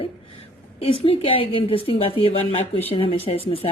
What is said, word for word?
इसमें क्या एक इंटरेस्टिंग बात है, ये वन मार्क क्वेश्चन हमेशा इसमें से